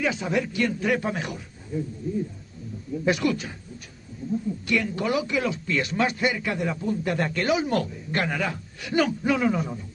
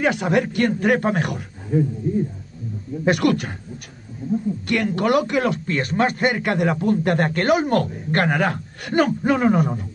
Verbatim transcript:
a saber quién trepa mejor. Escucha. Quien coloque los pies más cerca de la punta de aquel olmo, ganará. No, no, no, no, no.